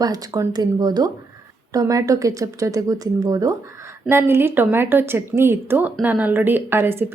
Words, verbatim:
ತುಪ್ಪ ಹಚ್ಕೊಂಡು ತಿನ್ಬೋದು, ಟೊಮ್ಯಾಟೊ ಕೆಚಪ್ ಜೊತೆಗೂ ತಿನ್ಬೋದು. ನಾನಿಲ್ಲಿ ಟೊಮ್ಯಾಟೊ ಚಟ್ನಿ ಇತ್ತು, ನಾನು ಆಲ್ರೆಡಿ ಆ ರೆಸಿಪಿ